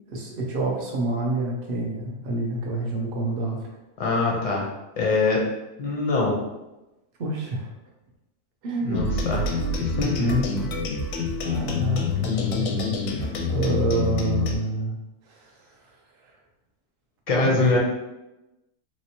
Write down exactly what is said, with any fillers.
Etiópia, Somália, Quênia, ali naquela região do Corno da África. Ah, tá. É, não, Poxa, não sabe. infelizmente. Caraca. Ah, Quer mais um, né?